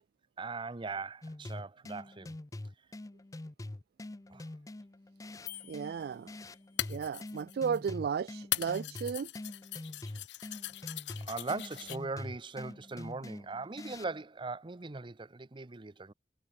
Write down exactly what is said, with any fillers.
Uh, yeah, so productive. Yeah, yeah. Want to order lunch? Lunch soon? Uh, lunch, it's too early, still, still morning. Uh, maybe in la, li- uh, maybe in a later, like maybe later.